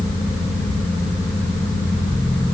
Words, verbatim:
(no speech)